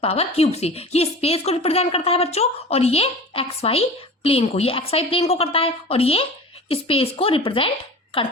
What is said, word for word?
Power cube से। ये space को रिप्रेजेंट करता है बच्चों, और ये एक्स वाई प्लेन को, ये एक्स वाई प्लेन को करता है, और ये स्पेस को रिप्रेजेंट